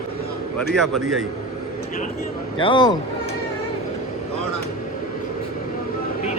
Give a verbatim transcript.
ਵਧੀਆ ਵਧੀਆ ਜੀ। ਕਿਉਂ ਕੌਣ